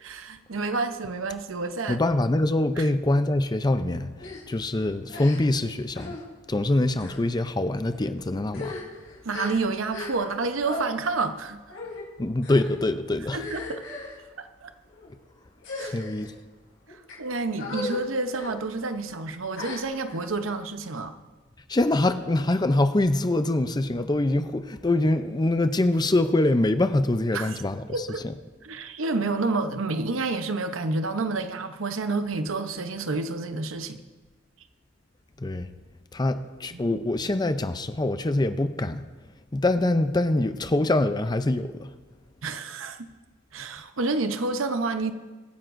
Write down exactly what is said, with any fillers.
你没关系，没关系，我现在没办法，那个时候被关在学校里面，就是封闭式学校，总是能想出一些好玩的点子在那玩。哪里有压迫，哪里就有反抗。嗯，对的，对的，对的，很有意思。那你你说的这些笑话都是在你小时候，我觉得你现在应该不会做这样的事情了。现在哪哪哪会做这种事情啊？都已经都已经那个进入社会了，也没办法做这些乱七八糟的事情。因为没有那么，没应该也是没有感觉到那么的压迫，现在都可以做随心所欲做自己的事情。对他，我我现在讲实话，我确实也不敢，但但但有抽象的人还是有的。我觉得你抽象的话，你